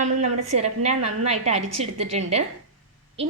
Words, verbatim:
നമ്മൾ നമ്മുടെ സിറപ്പിനെ നന്നായിട്ട് അരിച്ചെടുത്തിട്ടുണ്ട്. ഇനി